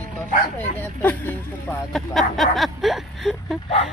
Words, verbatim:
Pwede, pwede ko pa.